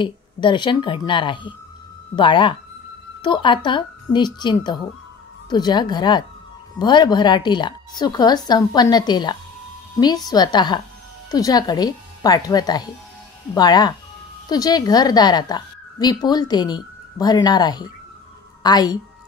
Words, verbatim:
दर्शन घडणार आहे. बाळा, तू आता निश्चिंत हो. तुझ्या घरात भरभराटीला, सुख संपन्नतेला मी स्वतः तुझ्याकडे पाठवत आहे. बाळा, तुझे घरदार आता विपुलतेने भरणार आहे. आई